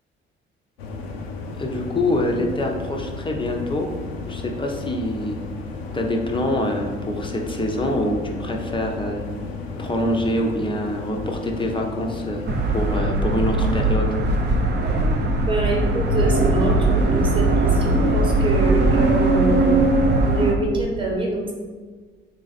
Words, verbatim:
Et du coup, euh, l'été approche très bientôt. Je sais pas si tu as des plans euh, pour cette saison ou tu préfères euh, prolonger ou bien reporter tes vacances euh, pour, euh, pour une autre période. Bah, écoute, c'est marrant que tu me poses cette question parce que euh, le week-end dernier, donc